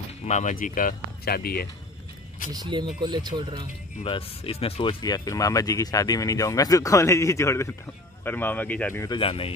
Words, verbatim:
मामा जी का शादी है, इसलिए मैं कॉलेज छोड़ रहा हूँ। बस इसने सोच लिया फिर मामा जी की शादी में नहीं जाऊँगा तो कॉलेज ही छोड़ देता हूँ, पर मामा की शादी में तो जाना ही।